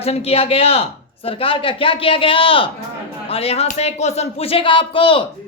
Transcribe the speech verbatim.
किया गया, सरकार का क्या किया गया। और यहाँ से एक क्वेश्चन पूछेगा आपको,